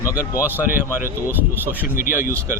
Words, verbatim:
मगर बहुत सारे हमारे दोस्त जो सोशल मीडिया यूज़ करते